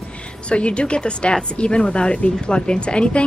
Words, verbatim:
So you do get the stats even without it being plugged into anything.